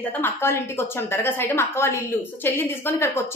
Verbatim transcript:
తర్వాత మా అక్క వాళ్ళ ఇంటికి వచ్చాం, దర్గా సైడ్ మా అక్క వాళ్ళ ఇల్లు. సో చెల్లిని తీసుకొని ఇక్కడికి వచ్చాం.